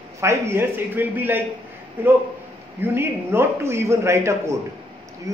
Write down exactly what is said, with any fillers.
five years, it will be like, you know, you need not to even write a code. You